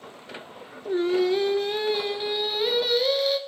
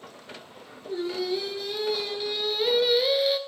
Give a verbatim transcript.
(no speech)